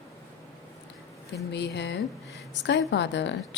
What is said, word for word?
Then we have Sky Father